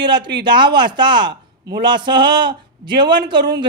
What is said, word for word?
रात्री दहा वाजता मुलासह जेवण करून